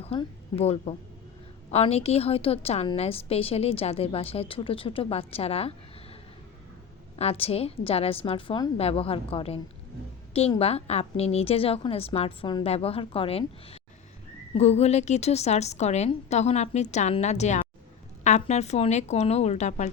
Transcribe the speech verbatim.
এখন বলবো। অনেকেই হয়তো চান না, স্পেশালি যাদের বাসায় ছোট ছোট বাচ্চারা আছে যারা স্মার্টফোন ব্যবহার করেন, কিংবা আপনি নিজে যখন স্মার্টফোন ব্যবহার করেন গুগলে কিছু সার্চ করেন তখন আপনি চান না যে আপনার ফোনে কোনো উল্টাপাল্টা